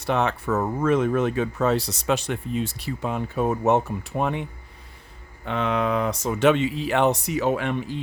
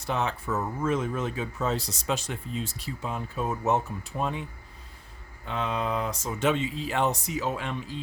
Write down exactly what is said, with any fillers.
stock for a really really good price, especially if you use coupon code welcome twenty. Uh, so W E L C O M E